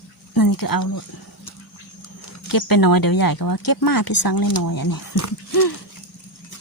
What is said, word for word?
นั่นก็เอาลูกเก็บไปน้อยเดี๋ยวใหญ่ก็ว่าเก็บมากพี่สังเลยน้อยอันนี้